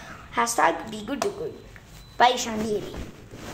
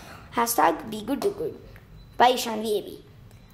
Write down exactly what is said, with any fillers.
Hashtag be good do good. Bye, Shandy A B.